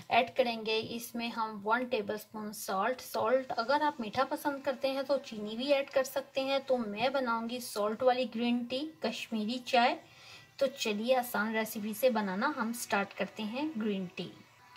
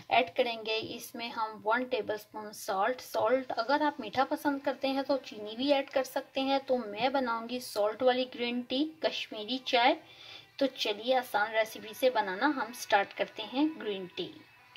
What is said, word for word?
Add करेंगे इसमें हम वन टेबलस्पून सॉल्ट। सॉल्ट अगर आप मीठा पसंद करते हैं तो चीनी भी ऐड कर सकते हैं। तो मैं बनाऊंगी सॉल्ट वाली ग्रीन टी, कश्मीरी चाय। तो चलिए आसान रेसिपी से बनाना हम स्टार्ट करते हैं ग्रीन टी।